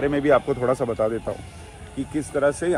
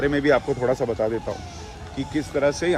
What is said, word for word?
मैं भी आपको थोड़ा सा बता देता हूँ कि किस तरह से